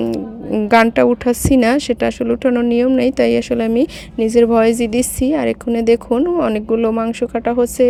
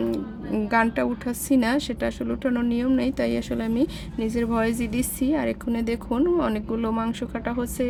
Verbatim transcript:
গানটা উঠাচ্ছি না, সেটা আসলে উঠানোর নিয়ম নেই, তাই আসলে আমি নিজের ভয়েসই দিচ্ছি। আর এখানে দেখুন অনেকগুলো মাংস কাটা হচ্ছে,